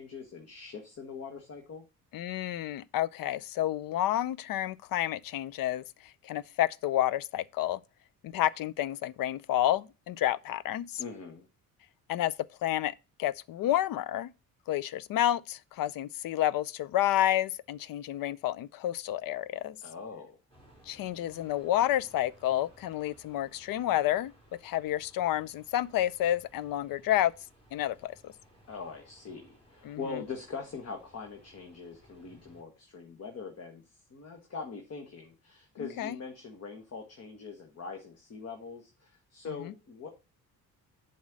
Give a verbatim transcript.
changes and shifts in the water cycle? Mm, okay, so long-term climate changes can affect the water cycle, impacting things like rainfall and drought patterns. Hmm. And as the planet gets warmer, glaciers melt, causing sea levels to rise and changing rainfall in coastal areas. Oh, Changes in the water cycle can lead to more extreme weather, with heavier storms in some places and longer droughts in other places. oh, I see. Well, Hmm. discussing how climate changes can lead to more extreme weather events, that's got me thinking, because you Okay. mentioned rainfall changes and rising sea levels. hmm So, what